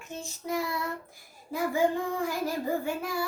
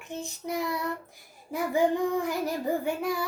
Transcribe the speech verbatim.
Krishna నవమోహన Bhuvana